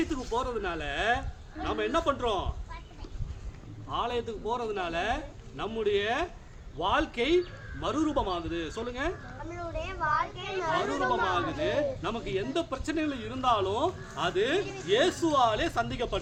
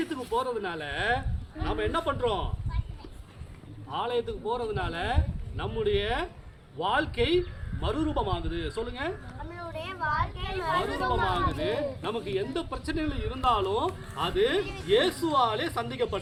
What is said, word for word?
ஆலயத்துக்கு போறதுனால நம்ம என்ன பண்றோம்? ஆலயத்துக்கு போறதுனால நம்முடைய வாழ்க்கை மறுரூபமாகுது. சொல்லுங்க, மறுரூபமாகுது. நமக்கு எந்த பிரச்சனைகள் இருந்தாலும் அது இயேசுவாலே சந்திக்கப்படுது.